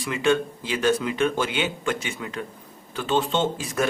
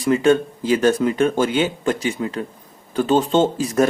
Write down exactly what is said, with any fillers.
Metre, ये दस metre और ये पच्चीस मीटर। तो दोस्तों इस घर